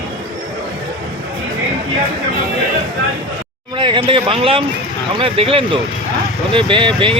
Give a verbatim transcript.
আমরা এখান থেকে ভাঙলাম, আপনারা দেখলেন তো আমাদের ভেঙে